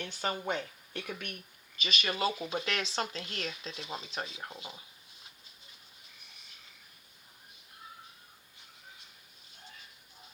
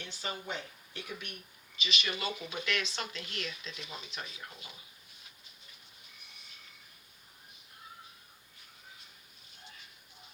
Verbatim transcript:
in some way. It could be just your local, but there's something here that they want me to tell you. Hold on.